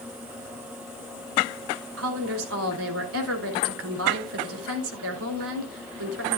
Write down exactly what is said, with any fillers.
Hollanders all, they were ever ready to combine for the defense of their homeland when threatened